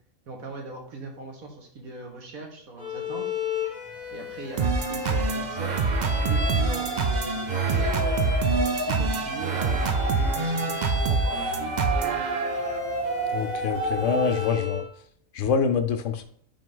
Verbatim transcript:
Ils vont permettre d'avoir plus d'informations sur ce qu'ils recherchent, sur leurs attentes. Et après, il y a la question commerciale. Ok, ok, ouais, ouais, je vois, je vois. Je vois le mode de fonction.